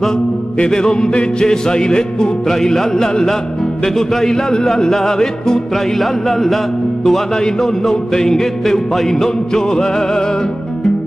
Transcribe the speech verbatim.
E de donde chesa y de tu trai la la la, de tu trai la la la, de tu trai la la la, tu anai non non ten e teu pai non chova.